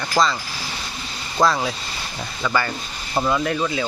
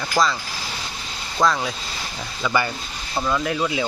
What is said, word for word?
กว้างกว้างเลยระบายความร้อนได้รวดเร็ว